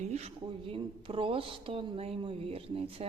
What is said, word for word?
Ліжку він просто неймовірний. Це